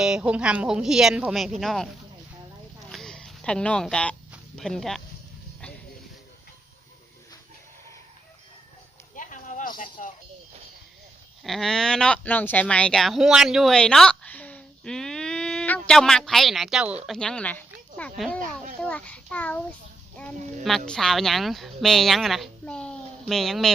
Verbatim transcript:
หงหำหงเฮียนพ่อแม่พี่น้องทางน้องกะเพิ่นกะอ่าเนาะน้องใส่ไม้กะห้วนอยู่เลยเนาะอืมเจ้ามักไผ่นะเจ้ายังนะมักเอื้อยตัวเรามักสาวยังแม่ยังนะแม่แม่ยังแม่